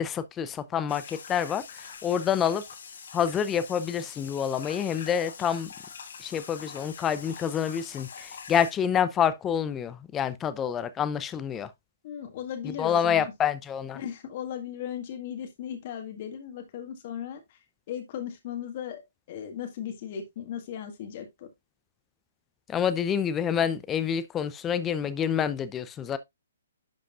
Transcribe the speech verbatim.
satıyor satan marketler var. Oradan alıp hazır yapabilirsin yuvalamayı. Hem de tam şey yapabilirsin. Onun kalbini kazanabilirsin. Gerçeğinden farkı olmuyor. Yani tadı olarak anlaşılmıyor. Hı, olabilir o Yuvalama yap zaman. bence ona. Olabilir. Önce midesine hitap edelim. Bakalım sonra ev konuşmamıza e, nasıl geçecek, nasıl yansıyacak bu. Ama dediğim gibi hemen evlilik konusuna girme. Girmem de diyorsun zaten.